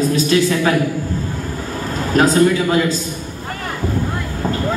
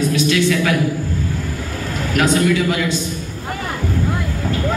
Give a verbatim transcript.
Mistakes happen. Now submit your ballots.